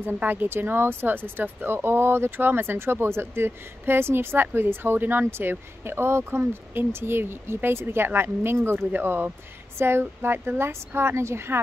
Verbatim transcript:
and baggage and all sorts of stuff, all the traumas and troubles that the person you've slept with is holding on to, it all comes into you. You basically get like mingled with it all. So like the less partners you have,